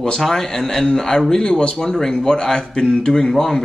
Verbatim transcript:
was high, and, and I really was wondering what I've been doing wrong.